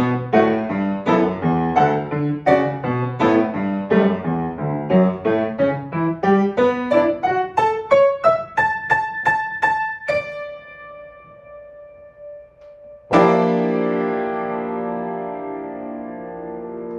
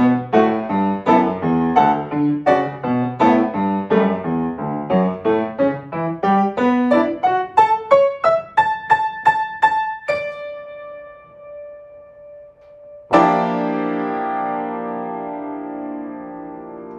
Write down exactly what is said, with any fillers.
(no speech)